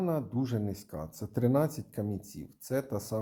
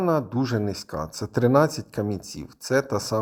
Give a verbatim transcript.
Вона дуже низька, це тринадцять камінців, це та сама